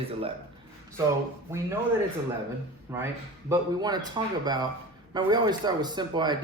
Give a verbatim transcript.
is eleven. So we know that it's eleven, right? But we want to talk about, remember we always start with simple ideas.